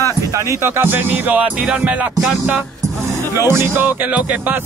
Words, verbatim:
Gitanito que has venido a tirarme las cartas, lo único que lo que pasa